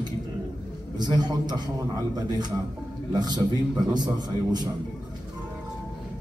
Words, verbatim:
וזה חוד תחון על בניך, לחשבים בנוסח הירושלמי.